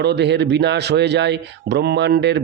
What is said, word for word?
জড়দেহের বিনাশ হয়ে যায়, ব্রহ্মাণ্ডের